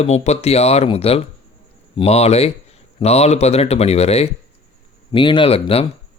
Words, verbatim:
முப்பத்தி ஆறு முதல் மாலை நாலு பதினெட்டு மணி வரை மீன லக்னம்,